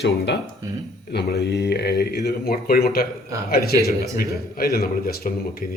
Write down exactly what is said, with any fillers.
ചുണ്ട നമ്മൾ ഈ ഇത് കോഴിമുട്ട അടിച്ചു വെച്ചിട്ടുണ്ട് അതിൽ നമ്മൾ ജസ്റ്റ് ഒന്ന് മുക്കി